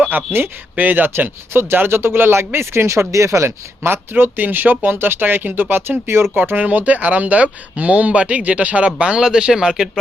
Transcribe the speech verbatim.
আপনি পেয়ে যাচ্ছেন। সো যার যতগুলো লাগবে স্ক্রিনশট দিয়ে ফেলেন। মাত্র তিনশো পঞ্চাশ টাকায় কিন্তু পাচ্ছেন পিওর কটনের মধ্যে আরামদায়ক মোম বাটিক, যেটা সারা বাংলাদেশে মার্কেট